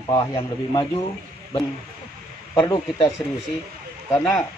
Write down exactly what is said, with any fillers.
yang lebih maju dan perlu kita seriusi karena